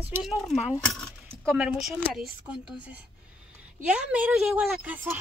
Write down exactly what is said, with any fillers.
Es bien normal comer mucho marisco, entonces ya mero llego a la casa.